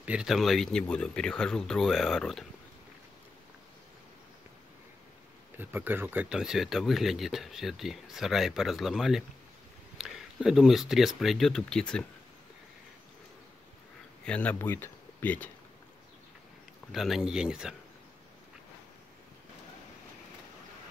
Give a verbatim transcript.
Теперь там ловить не буду. Перехожу в другой огород. Сейчас покажу, как там все это выглядит. Все эти сараи поразломали. Ну, я думаю, стресс пройдет у птицы. И она будет петь. Куда она не денется.